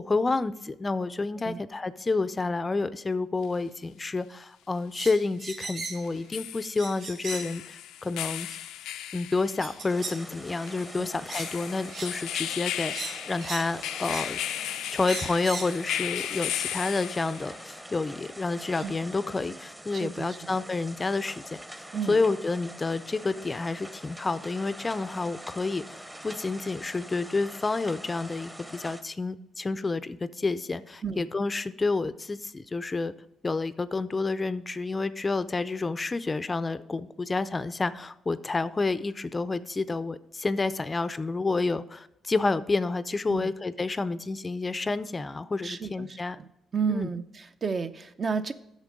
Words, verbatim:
我会忘记，那我就应该给它记录下来。而有一些如果我已经是，呃，确定及肯定，我一定不希望就这个人可能，嗯，比我小或者是怎么怎么样，就是比我小太多，那就是直接给让他，呃，成为朋友，或者是有其他的这样的友谊，让他去找别人都可以，那个也是的，不要去是的。浪费人家的时间。所以嗯。我觉得你的这个点还是挺好的，因为这样的话，我可以不仅仅是对对方有这样的一个比较清清楚的这个界限，也嗯。更是对我自己就是有了一个更多的认知。因为只有在这种视觉上的巩固加强下，我才会一直都会记得我现在想要什么。如果我有计划有变的话，其实我也嗯。可以在上面进行一些删减啊，或者是是的是的，添加。嗯。嗯，对，那这